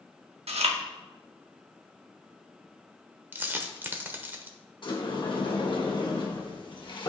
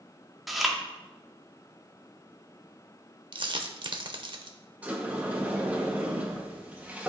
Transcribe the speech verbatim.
(no speech)